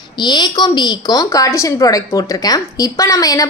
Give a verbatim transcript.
ஏக்கும் பிக்கும் Cartesian product போட்டிருக்கேன். இப்போ நம்ம என்ன